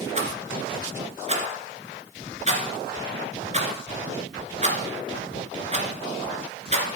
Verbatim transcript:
(no speech)